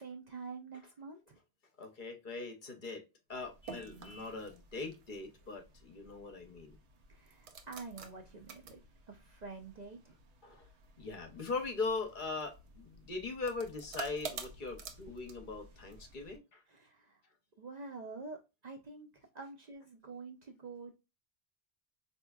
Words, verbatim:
same time next month. Okay, great. It's a date. Uh, well, not a date date, but you know what I mean. I know what you mean, like a friend date. Yeah. Before we go, uh, did you ever decide what you're doing about Thanksgiving? Well, I think I'm just going to go